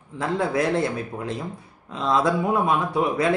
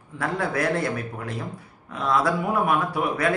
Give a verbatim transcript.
நல்ல வேலை அமைப்புகளையும் அதன் மூலமான வேலை